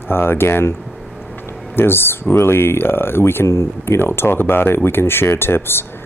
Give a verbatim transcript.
Uh, again, there's really uh, we can you know talk about it. We can share tips.